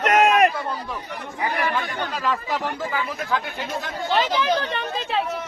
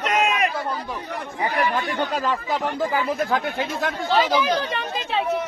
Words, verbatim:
রাস্তা বন্ধ, রাস্তা বন্ধ, তার মধ্যে ঘাটে সেটি জানতে চাইছি।